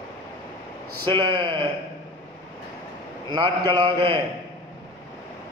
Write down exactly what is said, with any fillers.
சில நாட்களாக